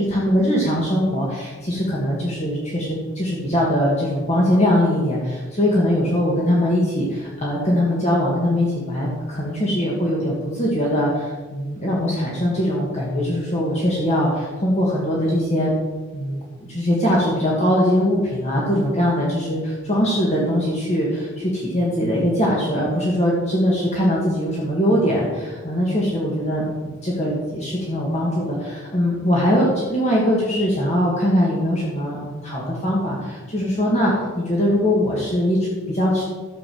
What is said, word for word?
他们的日常生活，其实可能就是确实就是比较地这种光鲜亮丽一点。所以可能有时候我跟他们一起呃，跟他们交往，跟他们一起玩，可能确实也会有点不自觉地，嗯，让我产生这种感觉，就是说我确实要通过很多的这些嗯，这些价值比较高的这些物品啊，各种各样的就是装饰的东西去去体现自己的一个价值，而不是说真的是看到自己有什么优点。嗯，那确实我觉得，嗯，这个也是挺有帮助的。嗯，我还有另外一个就是想要看看有没有什么，嗯，好的方法，就是说那你觉得如果我是一直比较持